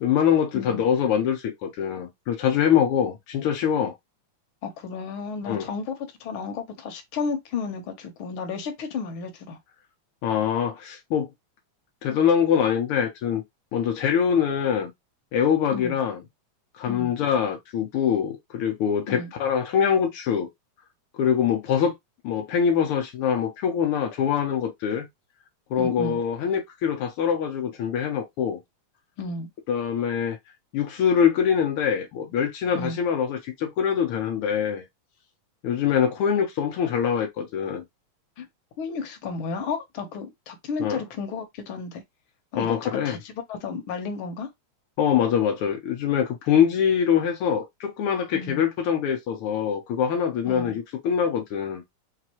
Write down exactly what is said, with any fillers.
웬만한 것들 다 넣어서 만들 수 있거든. 그래서 자주 해 먹어. 진짜 쉬워. 아, 그래? 나 응. 장 보러도 잘 안 가고 다 시켜 먹기만 해가지고 나 레시피 좀 알려주라. 아, 뭐 대단한 건 아닌데 하여튼 먼저 재료는 응, 애호박이랑 응, 감자, 두부, 그리고 응, 대파랑 청양고추, 그리고 뭐 버섯, 뭐 팽이버섯이나 뭐 표고나 좋아하는 것들 그런 응, 응, 거 한 입 크기로 다 썰어가지고 준비해 놓고, 응, 그다음에 육수를 끓이는데 뭐 멸치나 응. 다시마 넣어서 직접 끓여도 되는데 요즘에는 코인 육수 엄청 잘 나와 있거든. 코인 육수가 뭐야? 어? 나 그 다큐멘터리 어, 본 것 같기도 한데. 아, 어 이것저것 다 그래. 집어넣어서 말린 건가? 어, 맞아, 맞아. 요즘에 그 봉지로 해서 조그맣게 응, 개별 포장돼 있어서 그거 하나 응. 넣으면 육수 끝나거든.